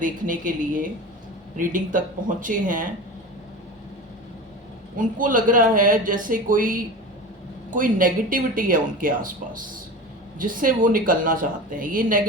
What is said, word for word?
देखने के लिए रीडिंग तक पहुंचे हैं, उनको लग रहा है जैसे कोई कोई नेगेटिविटी है उनके आसपास जिससे वो निकलना चाहते हैं। ये